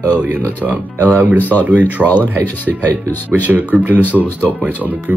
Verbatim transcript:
early in the term. It allowed me to start doing trial and H S C papers, which are grouped into syllabus dot points on the Google